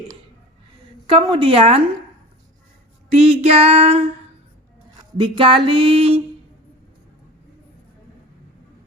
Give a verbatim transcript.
Kemudian tiga dikali